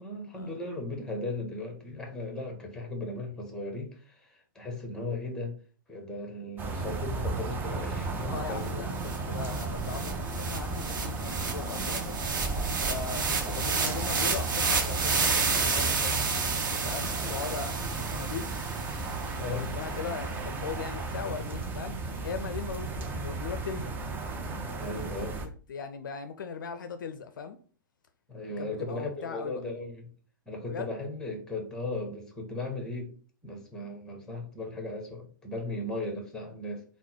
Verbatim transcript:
آه، الحمد لله ربنا هدانا دلوقتي. احنا لا، كان في حاجة بنعملها واحنا صغيرين، تحس ان هو ايه ده، ده الخازوق خبازين في العيش اه بتاع. يعني احنا كنا متعودين ان احنا عندنا مثلا اسبوع اجازه، فالخبازين اللي هم بيقولوا عندهم خبازين ال- العيال الصغيره الخبيث، اسمها كده يعني هو بيعمل بتاع وبعدين تمام، هي ما دي ما بتلزق، ايوه بت يعني ب- يعني ممكن نرميها على الحيطه تلزق فاهم. ايوه، كانت انا كنت بتبقى بحب ممتعه قوي الموضوع ده بقى. قوي. انا كنت بجد. بحب، كنت اه بس كنت بعمل ايه، بس ما ما بصراحة كنت بعمل حاجة أسوأ، كنت برمي مية نفسها على الناس.